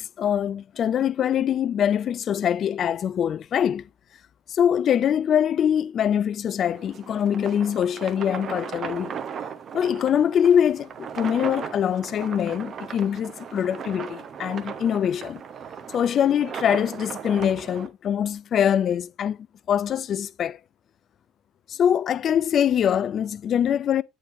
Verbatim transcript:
uh, gender equality benefits society as a whole, right? So, gender equality benefits society economically, socially, and culturally. So, economically, wage women work alongside men, it increases productivity and innovation. Socially, it reduces discrimination, promotes fairness, and fosters respect. So, I can say here means gender equality.